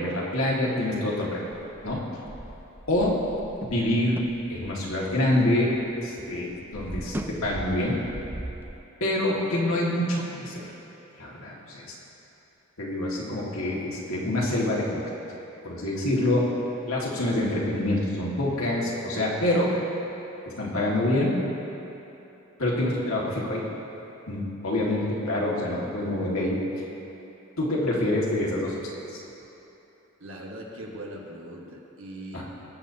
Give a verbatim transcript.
en la playa, tiene todo correcto, ¿no? O vivir en una ciudad grande, este, donde se te paga muy bien, pero que no hay mucho que hacer, la verdad, o sea, es, te digo así como que este, una selva de cosas, por así decirlo. Las opciones de entretenimiento son pocas, o sea, pero están pagando bien, pero tienes un trabajo fijo ahí. Obviamente, claro, o sea, no puedes mover de ahí. ¿Tú qué prefieres de esas dos opciones? La verdad, qué buena pregunta. Y